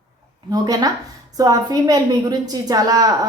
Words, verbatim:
ఓకేనా. సో ఆ ఫీమేల్ మీ గురించి చాలా